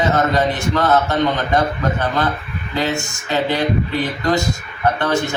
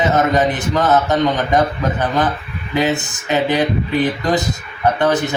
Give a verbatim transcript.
organisme akan mengedap bersama detritus atau sisa